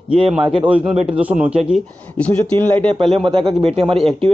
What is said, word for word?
ये market original battery दोस्तों Nokia की, इसमें जो तीन लाइटें पहले मैं बताया कि बैटरी हमारी एक्टिव